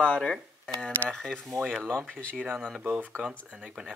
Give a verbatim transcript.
En hij geeft mooie lampjes hier aan aan de bovenkant. En ik ben echt